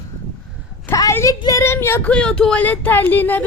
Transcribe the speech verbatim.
Terliklerim yakıyor, tuvalet terliğine